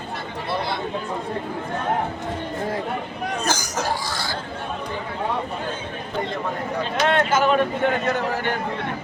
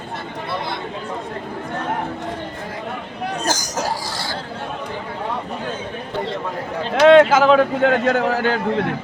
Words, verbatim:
কালো করে পুজোরে দিয়ে ঢুকে দে